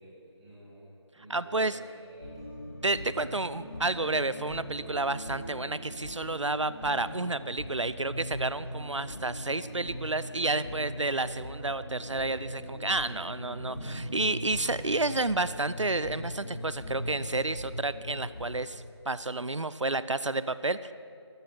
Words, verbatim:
Ah, pues te, te cuento un- algo breve. Fue una película bastante buena que sí solo daba para una película y creo que sacaron como hasta seis películas y ya después de la segunda o tercera ya dices como que, ah, no, no, no. Y, y, sa- y eso en bastantes, en bastantes cosas. Creo que en series otra en las cuales pasó lo mismo fue La Casa de Papel.